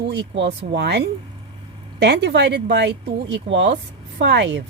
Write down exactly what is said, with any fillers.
two equals one. ten divided by two equals five.